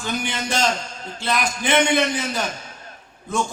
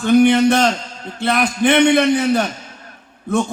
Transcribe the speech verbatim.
ની અંદર ક્લાસ ને મિલન ની અંદર લોકો